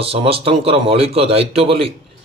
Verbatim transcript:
ସମସ୍ତଙ୍କର ମୌଳିକ ଦାୟିତ୍ୱ ବୋଲି